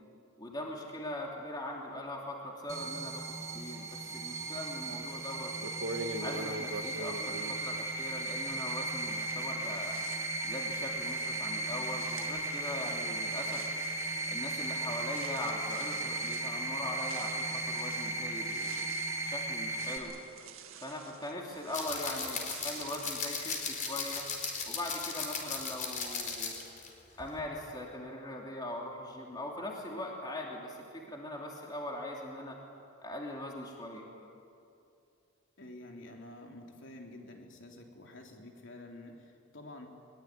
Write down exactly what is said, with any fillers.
وده مشكلة كبيرة عندي بقالها فترة بسبب إن أنا باكل كتير، بس المشكلة إن الموضوع دوت Recording in the عايز running نفسيتي أكتر process. الفترة الأخيرة، لأن أنا وزني يعتبر بقى زاد بشكل مفرط عن الأول، وغير كده يعني للأسف الناس اللي حواليا عمالين بيتنمروا عليا عشان خاطر وزني زايد شكلي مش حلو. فأنا كنت نفسي الأول يعني أخلي وزني زي كرسي شوية، وبعد كده مثلا لو أمارس تمارين رياضية أو أروح الجيم أو في نفس الوقت عادي، بس الفكرة إن أنا بس الأول عايز إن أنا أقلل وزني شوية. يعني أنا متفهم جدا إحساسك وحاسس بيك فعلا. طبعا